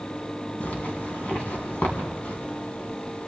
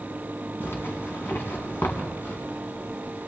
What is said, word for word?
(no speech)